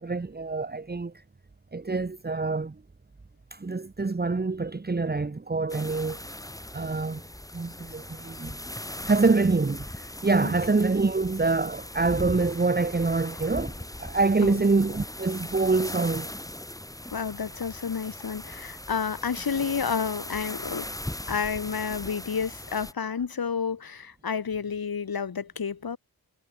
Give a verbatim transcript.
Right, uh, I think it is um, this this one particular I forgot. I mean, uh, what's his name? Hassan Rahim. Yeah, Hassan Rahim's uh, album is what I cannot, you know, I can listen his whole songs. Wow, that's also nice one. Uh, actually, uh, I'm I'm a B T S uh, fan, so I really love that K-pop.